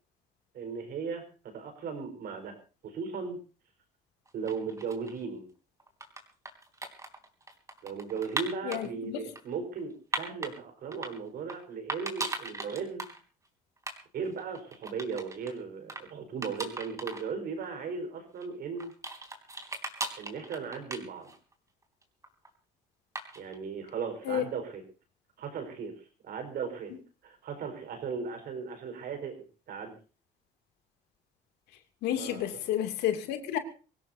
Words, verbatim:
ان هي تتأقلم مع ده، خصوصا لو متجوزين. لو متجوزين بقى يعني بي- بص ممكن سهل يتأقلموا على الموضوع ده، لان الجواز غير بقى الصحوبية وغير الخطوبة وغير الكلام ده كله. الجواز بيبقى عايز اصلا ان ان احنا نعدي لبعض، يعني خلاص إيه، عدى وفات، حصل خير، عدى وفات، حصل خير، عشان عشان عشان الحياة ت- تعدي. ف ماشي. بس بس الفكرة